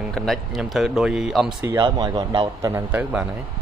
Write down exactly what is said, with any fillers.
connect nhầm thơ đôi âm xì ở ngoài còn đau tần năng tới bà ấy